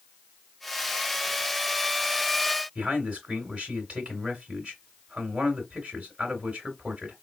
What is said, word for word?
Behind the screen where she had taken refuge hung one of the pictures out of which her portrait